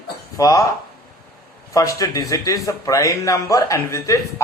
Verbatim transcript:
For first digit is the prime number and with its